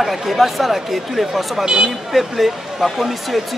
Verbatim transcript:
que tous les Français va donner peuple la commission étude